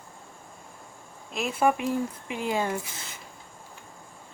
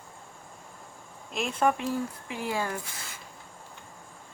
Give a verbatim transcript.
Ace of Experience.